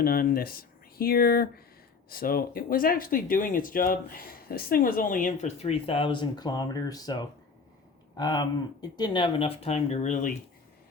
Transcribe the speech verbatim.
on this here. So it was actually doing its job. This thing was only in for three thousand kilometers, so um, it didn't have enough time to really